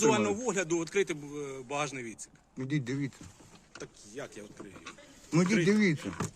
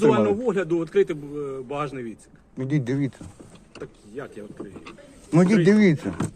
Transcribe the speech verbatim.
Візуального огляду відкрити багажний відсік. Ідіть дивіться. Так як я відкрию? Ну ідіть дивіться.